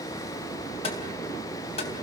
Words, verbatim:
(no speech)